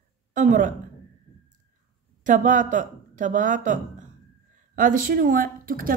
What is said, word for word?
امرؤ. تباطؤ تباطؤ. هذا شنو هو؟ تكتب